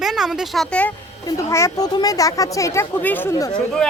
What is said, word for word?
আমাদের সাথে কিন্তু ভাইয়া প্রথমে দেখাচ্ছে এটা খুবই সুন্দর।